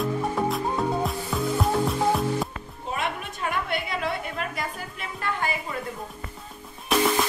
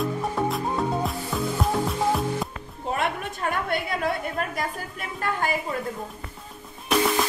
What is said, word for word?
বড়াগুলো ছাড়া হয়ে গেল, এবার গ্যাসের ফ্লেমটা হাই করে দেব।